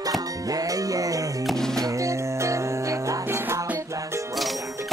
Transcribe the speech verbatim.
Yeah, yeah, yeah.